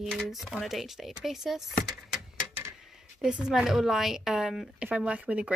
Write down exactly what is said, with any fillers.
use on a day-to-day basis. This is my little light um, if I'm working with a